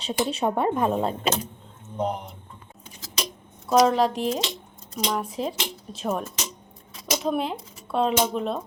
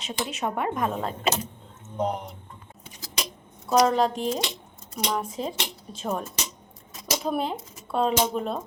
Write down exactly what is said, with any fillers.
আশা করি সবার ভালো লাগবে। করলা দিয়ে মাছের ঝোল। প্রথমে করলাগুলো